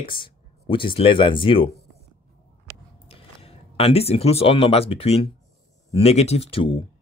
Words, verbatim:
x, which is less than zero. And this includes all numbers between negative two